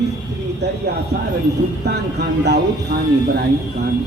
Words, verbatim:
istri dari asal dari Sultan Khan, Daud Khan, Ibrahim Khan.